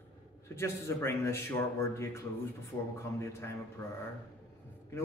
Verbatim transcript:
So just as I bring this short word to a close before we come to a time of prayer,